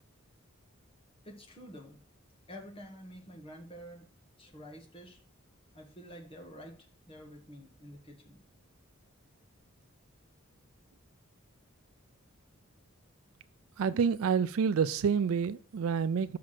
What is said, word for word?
It's true though. Every time I make my grandparents' rice dish, I feel like they're right there with me in the kitchen. I think I'll feel the same way when I make